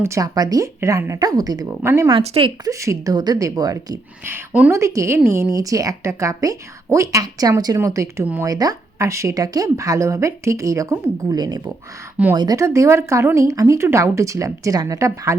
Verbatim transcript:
চাপা দিয়ে রান্নাটা হতে দেব, মানে মাছটা একটু সিদ্ধ হতে দেব আর কি। অন্যদিকে নিয়ে নিয়েছি একটা কাপে ওই এক চামচের মতো একটু ময়দা, আর সেটাকে ভালোভাবে ঠিক এইরকম গুলে নেব। ময়দাটা দেওয়ার কারণেই আমি একটু ডাউটে ছিলাম যে রান্নাটা ভালো